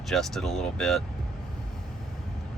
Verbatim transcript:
adjust it a little bit.